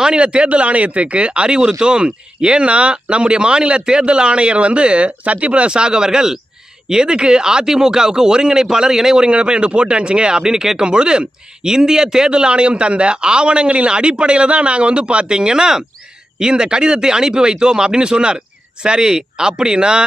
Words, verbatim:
மாநில தேர்தல் ஆணையத்துக்கு அறிவுறுத்தும். ஏன்னா நம்முடைய மாநில தேர்தல் ஆணையர் வந்து சத்யபிரதா சாகு அவர்கள் எதுக்கு அதிமுகவுக்கு ஒருங்கிணைப்பாளர் இணை ஒருங்கிணைப்பாளர் என்று போட்டு அனுப்பிச்சிங்க அப்படின்னு கேட்கும்பொழுது, இந்திய தேர்தல் ஆணையம் தந்த ஆவணங்களின் அடிப்படையில் தான் நாங்கள் வந்து பார்த்தீங்கன்னா இந்த கடிதத்தை அனுப்பி வைத்தோம் அப்படின்னு சொன்னார். சரி, அப்படின்னா